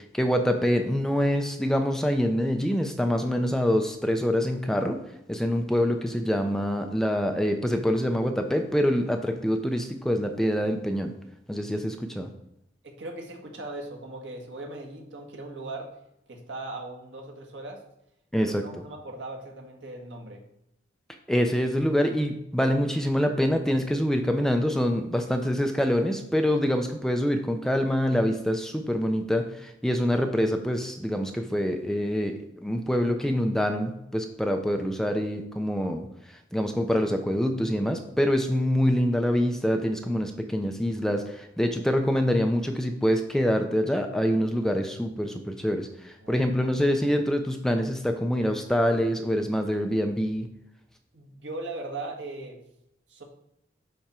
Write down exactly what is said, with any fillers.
que Guatapé no es, digamos, ahí en Medellín, está más o menos a dos, tres horas en carro, es en un pueblo que se llama, la, eh, pues el pueblo se llama Guatapé, pero el atractivo turístico es la Piedra del Peñón, no sé si has escuchado. Eh, creo que sí he escuchado eso, como que si voy a Medellín tengo que ir a un lugar que está a un dos o tres horas, pero no, no Exacto. me acordaba exactamente el nombre. Ese es el lugar y vale muchísimo la pena. Tienes que subir caminando, son bastantes escalones, pero digamos que puedes subir con calma. La vista es súper bonita y es una represa, pues digamos que fue eh, un pueblo que inundaron, pues para poderlo usar y como, digamos, como para los acueductos y demás. Pero es muy linda la vista, tienes como unas pequeñas islas. De hecho, te recomendaría mucho que si puedes quedarte allá, hay unos lugares súper, súper chéveres. Por ejemplo, no sé si dentro de tus planes está como ir a hostales o eres más de Airbnb. Yo la verdad, eh, so-